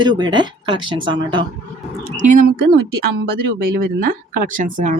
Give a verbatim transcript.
രൂപയുടെ കളക്ഷൻസ് ആണ് കേട്ടോ. ഇനി നമുക്ക് നൂറ്റി അമ്പത് രൂപയിൽ വരുന്ന കളക്ഷൻസ് കാണാം.